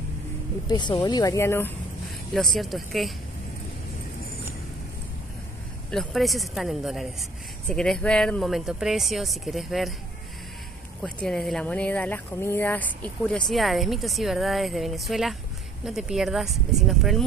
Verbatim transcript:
el peso bolivariano, lo cierto es que los precios están en dólares. Si querés ver momento precios, si querés ver cuestiones de la moneda, las comidas y curiosidades, mitos y verdades de Venezuela, no te pierdas Vecinos por el Mundo.